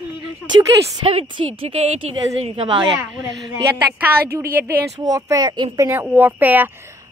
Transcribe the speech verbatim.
two K seventeen, two K eighteen doesn't even come out yeah, yet. Yeah, whatever that You got is. that Call of Duty Advanced Warfare, Infinite Warfare,